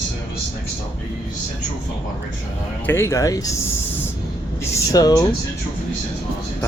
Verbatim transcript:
Service next stop is Central, followed by Redfern. Okay, guys. So